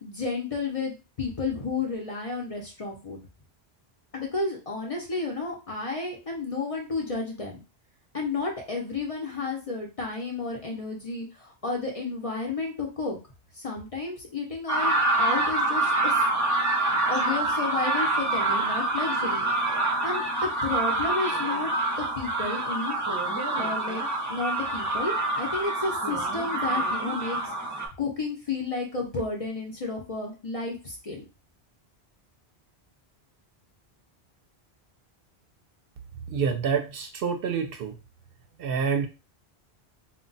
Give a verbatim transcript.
gentle with people who rely on restaurant food. Because honestly, you know, I am no one to judge them, and not everyone has uh, time or energy or the environment to cook. Sometimes eating out out is just a, s- a way of survival for them, and not luxury. And the problem is not the people anymore, or like not the people. I think it's a system that you know makes cooking feel like a burden instead of a life skill. Yeah, that's totally true. And